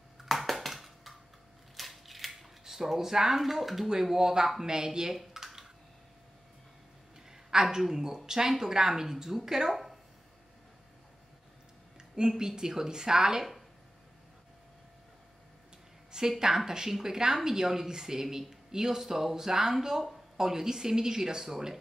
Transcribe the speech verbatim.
Sto usando due uova medie. Aggiungo cento grammi di zucchero, un pizzico di sale, settantacinque grammi di olio di semi. Io sto usando olio di semi di girasole.